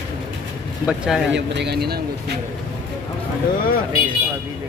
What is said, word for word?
बच्चा है ये बनेगा नहीं ना वो।